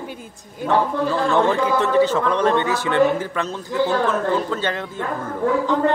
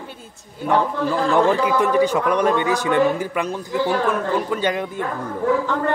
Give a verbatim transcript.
বেরিয়েছি। নগর কীর্তন যেটি সকালবেলা বেরিয়েছিল মন্দির প্রাঙ্গণ থেকে কোন কোন কোন কোন জায়গা দিয়ে ঘুরলো? আমরা